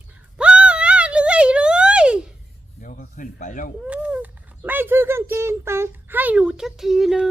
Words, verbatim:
พ่ออ่ะเลื่อยเลยเดี๋ยวก็ขึ้นไปแล้วไม่ซื้อกางเกงไปให้หนูสักทีนึง